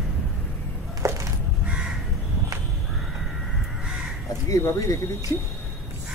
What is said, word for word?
আজকে এভাবেই রেখে দিচ্ছি।